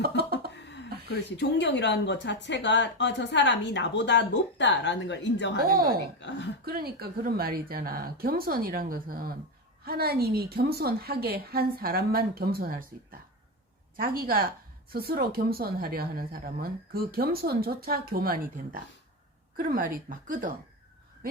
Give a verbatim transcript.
그렇지. 존경이라는 것 자체가 아, 저 사람이 나보다 높다라는 걸 인정하는 어, 거니까. 그러니까 그런 말이잖아. 겸손이란 것은 하나님이 겸손하게 한 사람만 겸손할 수 있다. 자기가 스스로 겸손하려 하는 사람은 그 겸손조차 교만이 된다. 그런 말이 맞거든.